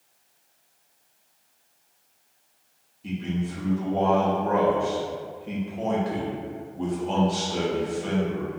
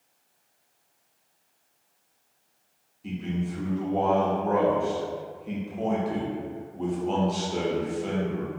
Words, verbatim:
Peeping through the wild grass, he pointed with unsteady finger.